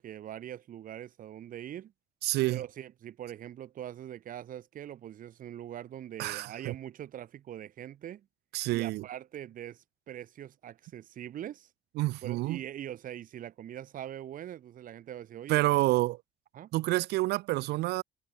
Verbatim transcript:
que varios lugares a donde ir. Sí. Pero si, si por ejemplo tú haces de que, ah, ¿sabes qué? Lo posicionas en un lugar donde haya mucho tráfico de gente sí. y aparte des precios accesibles. Uh-huh. Pues, y, y, o sea, y si la comida sabe buena, entonces la gente va a decir, oye. Pero, ¿ah? ¿Tú crees que una persona